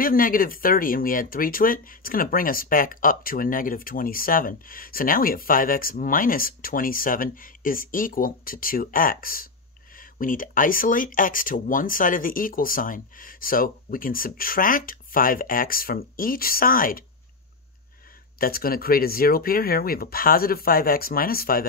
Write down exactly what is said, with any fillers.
we have negative thirty and we add three to it, it's going to bring us back up to a negative twenty-seven. So now we have five x minus twenty-seven is equal to two x. We need to isolate x to one side of the equal sign, so we can subtract five x from each side. That's going to create a zero pair here. We have a positive five x minus five x.